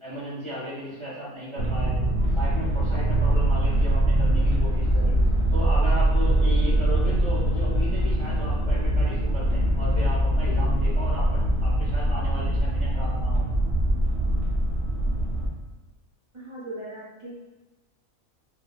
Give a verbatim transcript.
Emergency आ गई जिसके साथ आप नहीं कर पाए, साइड में साइड में प्रॉब्लम आ गई थी, हम अपने करने की कोशिश करें। तो अगर आप ये करोगे तो जो उम्मीद है कि शायद आप प्राइवेट कार्ड इशू कर दें और फिर आप अपना एग्जाम दे पाओ और आप आपके शायद आने वाले छः महीने खराब ना हो। हाँ जुबैर आपकी